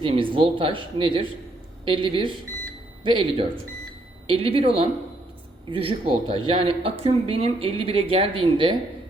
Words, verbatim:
dediğimiz voltaj nedir? elli bir ve elli dört. elli bir olan düşük voltaj. Yani aküm benim elli bire geldiğinde